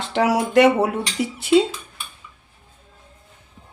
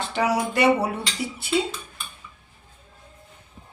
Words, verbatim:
মাছটার মধ্যে হলুদ দিচ্ছি,